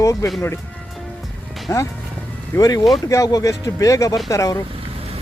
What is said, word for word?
ಹೋಗ್ಬೇಕು ನೋಡಿ. ಹಾಂ, ಇವರಿಗೆ ಓಟ್ಗೆ ಆಗುವಾಗ ಎಷ್ಟು ಬೇಗ ಬರ್ತಾರೆ ಅವರು.